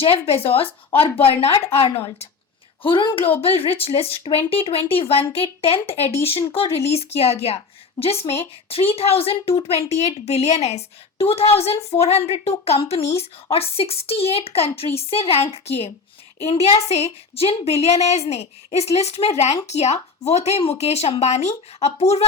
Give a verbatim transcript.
Jeff Bezos और Bernard Arnold. Hurun global rich list twenty twenty one के tenth edition को release किया गया, जिसमें three thousand two hundred twenty eight billionaires, two thousand four hundred to companies और sixty eight countries से rank किए। India से जिन बिलियनर्स ने इस लिस्ट में रैंक किया वो थे मुकेश अंबानी, अपूर्वा